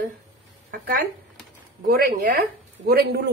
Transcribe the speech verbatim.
akan goreng ya. Goreng dulu.